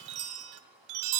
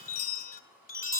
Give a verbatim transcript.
(no speech)